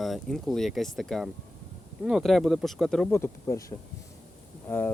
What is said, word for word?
інколи якась така, ну, треба буде пошукати роботу, по-перше.